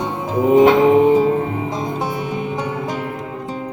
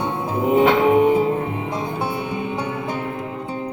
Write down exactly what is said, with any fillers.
ओम